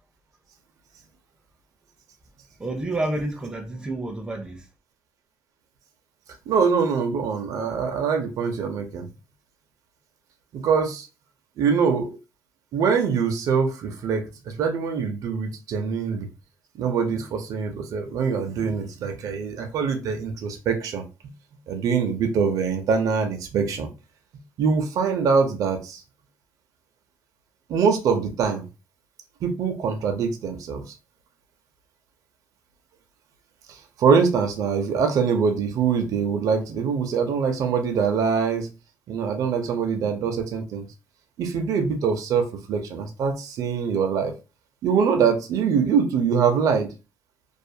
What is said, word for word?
Or do you have any contradicting word over this? No, no, no. Go on. I, I I like the point you're making because you know when you self-reflect, especially when you do it genuinely, nobody is forcing you to self. When you are doing it, like I, I call it the introspection. You're doing a bit of an internal inspection. You will find out that most of the time people contradict themselves. For instance, now if you ask anybody who they would like to, people will say, I don't like somebody that lies, you know, I don't like somebody that does certain things. If you do a bit of self-reflection and start seeing your life, you will know that you you, you too you have lied.